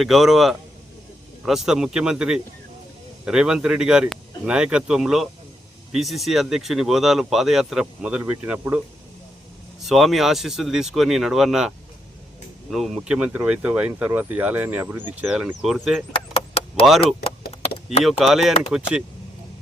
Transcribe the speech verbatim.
గౌరవ ప్రస్తుత ముఖ్యమంత్రి రేవంత్ రెడ్డి గారి నాయకత్వంలో పిసిసి అధ్యక్షుని హోదాలో పాదయాత్ర మొదలుపెట్టినప్పుడు స్వామి ఆశీస్సులు తీసుకొని నడవన్న నువ్వు ముఖ్యమంత్రి అయితే అయిన తర్వాత ఈ ఆలయాన్ని అభివృద్ధి చేయాలని కోరితే వారు ఈ యొక్క ఆలయానికి వచ్చి